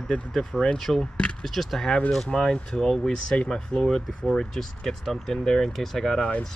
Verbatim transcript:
did the differential. It's just a habit of mine to always save my fluid before it just gets dumped in there in case I gotta